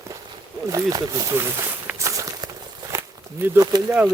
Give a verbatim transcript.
Ось дивіться, тут теж. Не допиляли.